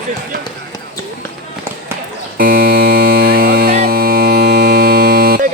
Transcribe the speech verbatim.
fifteen.